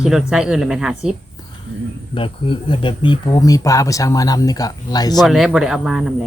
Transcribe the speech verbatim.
ขี่รถไซค์อื่นละแม่นห้าสิบแบบคือแบบมีปูมีปลาไปสั่งมานำนี่ก็ไหลบ่แล้วบ่ได้เอามานำ